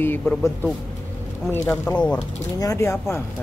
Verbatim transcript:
berbentuk mie dan telur. Punyanya dia apa?